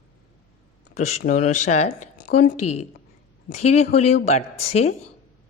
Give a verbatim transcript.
প্রশ্ন উনষাট কোনটি ধীরে হলেও বাড়ছে?